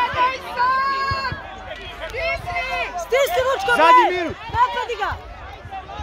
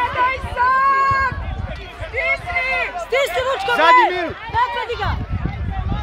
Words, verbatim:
Stisni Vučko! Zadnji minut!